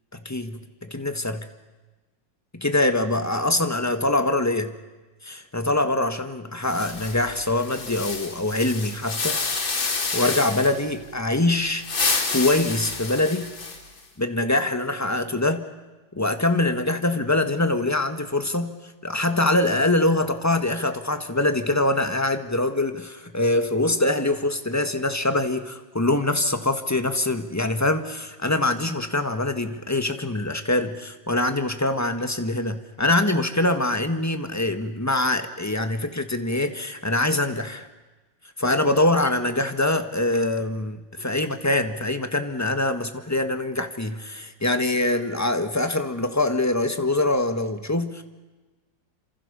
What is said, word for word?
اكيد اكيد نفسي اركب. اكيد هيبقى بقى اصلا انا طالع بره ليه؟ انا طالع بره عشان احقق نجاح سواء مادي او او علمي حتى، وارجع بلدي اعيش كويس في بلدي بالنجاح اللي انا حققته ده، واكمل النجاح ده في البلد هنا لو ليه عندي فرصه. لا، حتى على الاقل لو هتقاعد يا اخي هتقاعد في بلدي كده وانا قاعد راجل، آه، في وسط اهلي وفي وسط ناسي، ناس شبهي كلهم نفس ثقافتي نفس يعني فاهم. انا ما عنديش مشكله مع بلدي باي شكل من الاشكال، ولا عندي مشكله مع الناس اللي هنا. انا عندي مشكله مع اني آه، مع يعني فكره ان ايه، انا عايز انجح. فانا بدور على النجاح ده آم، في اي مكان، في اي مكان انا مسموح لي ان انا انجح فيه. يعني ع- في اخر لقاء لرئيس الوزراء لو تشوف